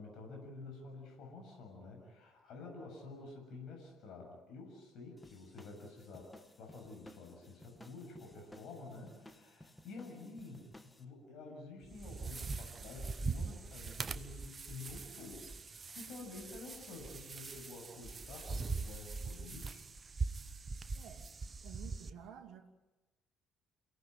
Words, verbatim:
Fundamental depende da sua área de formação, né? A graduação você tem mestrado. Eu sei que você vai precisar para fazer isso a licenciatura de qualquer forma, né? E aí existem algumas faculdades que não necessariamente ser doutor. Então é bem interessante se você chegou a cogitar fazer prova por isso. É, já, já